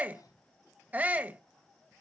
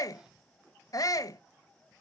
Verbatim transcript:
Hey! Hey!